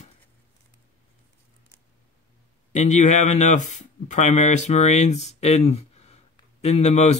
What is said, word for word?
and you have enough Primaris Marines in in the most